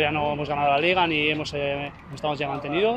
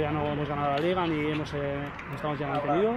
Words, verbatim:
Ya no hemos ganado la liga ni hemos eh, estamos ya mantenidos.